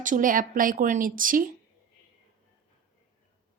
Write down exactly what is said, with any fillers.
চুলে অ্যাপ্লাই করে নিচ্ছি।